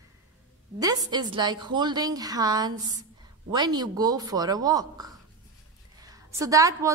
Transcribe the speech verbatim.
This is like holding hands when you go for a walk. So that was